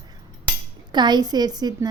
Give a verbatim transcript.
ಕಾಯಿ ಸೇರಿಸಿದ